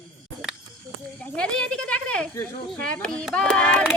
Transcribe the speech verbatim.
এদিকে দেখ রে, হ্যাপি বার্থডে